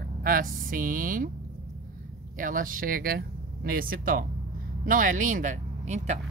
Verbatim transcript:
assim, ela chega nesse tom. Não é linda? Então,